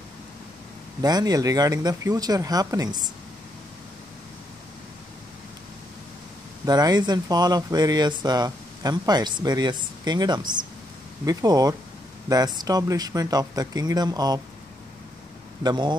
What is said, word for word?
Daniel regarding the future happenings. The rise and fall of various uh, empires, various kingdoms, before the establishment of the kingdom of the more